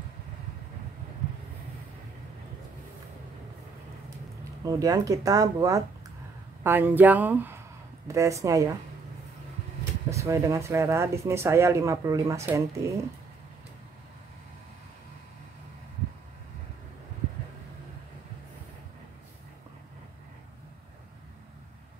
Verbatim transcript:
Kemudian kita buat panjang dressnya ya, sesuai dengan selera. Di sini saya lima puluh lima sentimeter.